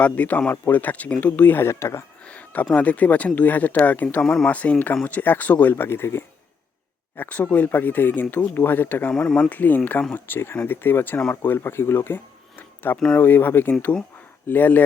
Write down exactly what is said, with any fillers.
বাদ দিই তো আমার পড়ে থাকছে কিন্তু দুই হাজার টাকা। তো আপনারা দেখতেই পাচ্ছেন দুই হাজার টাকা কিন্তু আমার মাসে ইনকাম হচ্ছে একশো কোয়েল পাখি থেকে। একশো কোয়েল পাখি থেকে কিন্তু দু হাজার টাকা আমার মান্থলি ইনকাম হচ্ছে। এখানে দেখতেই পাচ্ছেন আমার কোয়েল পাখিগুলোকে। তো আপনারাও এইভাবে কিন্তু লেয়ার লেয়ার